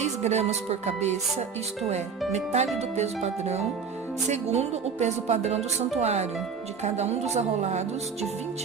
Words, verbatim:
seis gramas por cabeça, isto é, metade do peso padrão, segundo o peso padrão do santuário, de cada um dos arrolados, de vinte